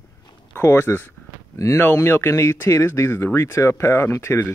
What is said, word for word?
Of course, there's no milk in these titties. These are the retail pal. Them titties is